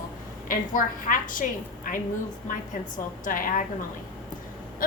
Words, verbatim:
And for hatching, I move my pencil diagonally.